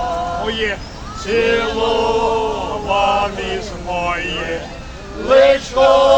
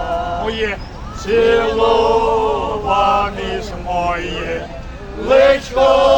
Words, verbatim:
Моє цілував із моє личко.